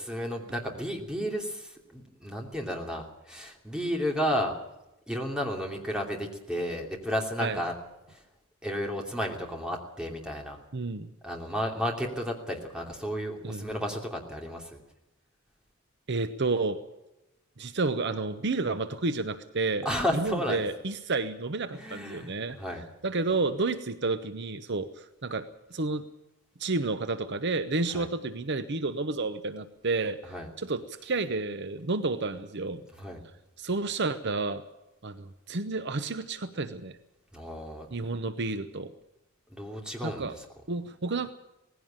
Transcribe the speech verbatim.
おすすめのなんかビ、ビールスなんて言うんだろうな、ビールがいろんなの飲み比べできて、でプラスなんはい。かいろいろおつまみとかもあってみたいな、うん。あのマー、マーケットだったりとか、なんかそういうおすすめのうん。場所とかってあります？えっと、実は僕、あの、ビールがあんま得意じゃなくて、日あ、そうなんです。本で一切飲めなかったんですよね。はい。だけど、ドイツ行った時に、そう、なんか、そのチームの方とかで、練習終はい。わった後みんなでビールを飲むぞみたいになって、はい。ちょっと付き合いで飲んだことあるんですよ。はい。そうしたら、あの、全然味が違ったんですよね。ああ、日本のビールと。どう違なんか、うんですか？お僕なん